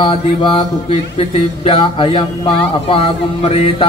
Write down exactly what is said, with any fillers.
दिवा कुकित पृथिव्या अयम्मा अपागुम रेता